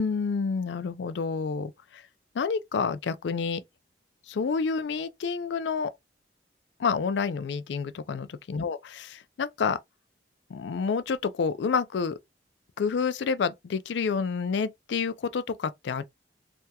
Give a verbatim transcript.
うーん、なるほど。何か逆に、そういうミーティングの、まあ、オンラインのミーティングとかの時の、なんか、もうちょっとこう、うまく工夫すればできるよねっていうこととかってあ